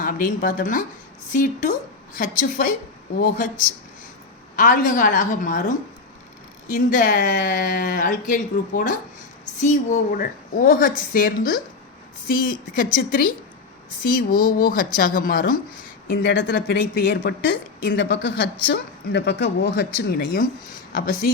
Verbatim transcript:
அப்படின்னு பார்த்தோம்னா C two H five OH ஆல்கஹாலாக மாறும். இந்த அல்கைல் குரூப்போட சிஓவுடன் ஓஹெச் சேர்ந்து சி ஹெச் த்ரீ சிஓஓஹெச்சாக மாறும். இந்த இடத்துல பிணைப்பு ஏற்பட்டு இந்த பக்கம் ஹச்சும் இந்த பக்கம் ஓஹெச்சும் இணையும். அப்போ சி